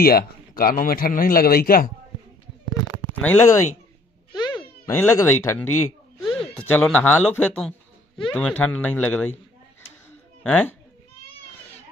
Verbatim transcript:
कानों में ठंड नहीं लग रही क्या? नहीं लग रही? नहीं लग रही ठंडी? तो चलो नहा लो फिर तुम, तुम्हें ठंड नहीं लग रही है।